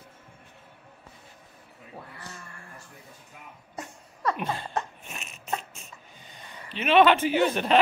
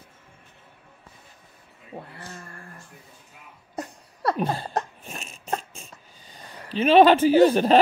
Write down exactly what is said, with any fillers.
Wow. You know how to use it, huh?